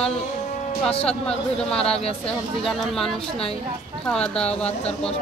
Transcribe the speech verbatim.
পাঁচ সাত মাস ধরে মারা গেছে, এখন জিগানোর মানুষ নাই, খাওয়া দাওয়া বাচ্চার কষ্ট।